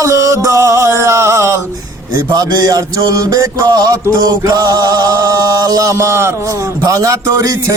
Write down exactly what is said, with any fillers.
ভালো দয়াল, এভাবে আর চলবে কতকাল আমার ভাঙা তরি